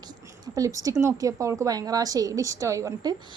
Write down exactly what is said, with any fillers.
അപ്പോൾ ലിപ്സ്റ്റിക്ക് നോക്കിയപ്പോൾ അവൾക്ക് ഭയങ്കര ആ ഷെയ്ഡ് ഇഷ്ടമായി പറഞ്ഞിട്ട്